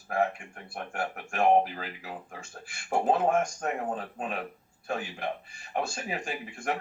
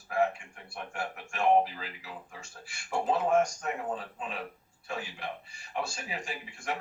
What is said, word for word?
back and things like that, but they'll all be ready to go on Thursday. But one last thing I want to want to tell you about. I was sitting here thinking, because